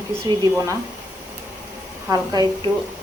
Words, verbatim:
কিছুই দিব না, হালকা একটু